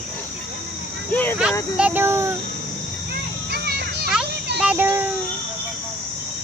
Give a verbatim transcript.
Dadu. Hai, Dadu.